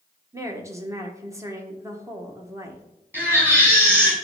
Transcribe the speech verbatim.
Marriage is a matter concerning the whole of life.